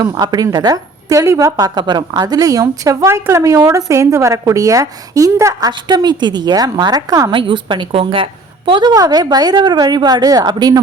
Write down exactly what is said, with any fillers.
அப்படின்றத தெளிவாக பார்க்க போகிறோம். அதுலேயும் செவ்வாய்க்கிழமையோடு சேர்ந்து வரக்கூடிய இந்த அஷ்டமி திதியை மறக்காமல் யூஸ் பண்ணிக்கோங்க. பொதுவாகவே பைரவர் வழிபாடு அப்படின்னு